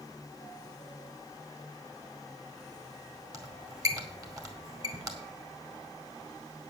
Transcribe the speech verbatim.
(no speech)